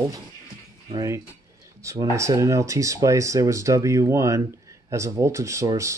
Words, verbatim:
right? So when I said an L T spice, there was W one as a voltage source.